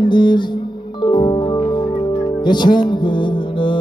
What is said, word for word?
Geçen gün